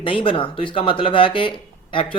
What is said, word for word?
नहीं बना तो इसका मतलब है कि एक्चुअल